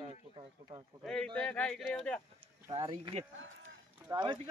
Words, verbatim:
छोटा छोटा छोटा.